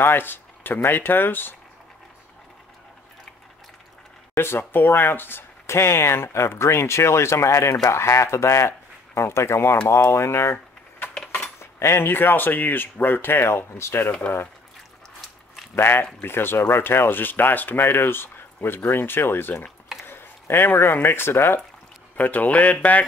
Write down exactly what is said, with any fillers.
nice tomatoes. This is a four ounce can of green chilies. I'm going to add in about half of that. I don't think I want them all in there. And you can also use Rotel instead of uh, that, because uh, Rotel is just diced tomatoes with green chilies in it. And we're going to mix it up. Put the lid back